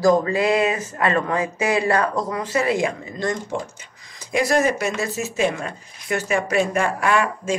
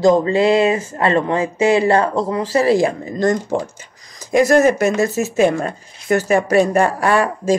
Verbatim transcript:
doblez, a lomo de tela o como se le llame, no importa. Eso depende del sistema que usted aprenda a definir.